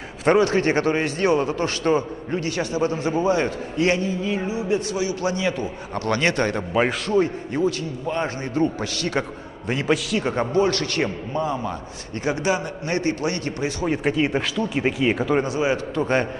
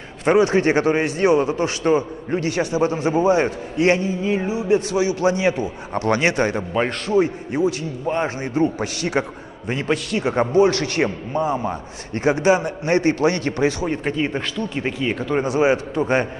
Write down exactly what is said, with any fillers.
Второе открытие, которое я сделал, это то, что люди часто об этом забывают, и они не любят свою планету. А планета – это большой и очень важный друг, почти как, да не почти как, а больше, чем мама. И когда на, на этой планете происходят какие-то штуки такие, которые называют только